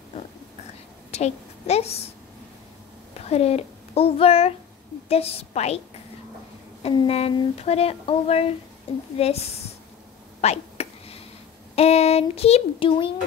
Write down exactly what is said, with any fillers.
take this, put it over this spike, and then put it over this spike. And keep doing